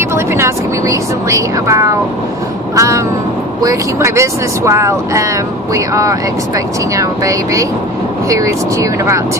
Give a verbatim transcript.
People have been asking me recently about um, working my business while um, we are expecting our baby, who is due in about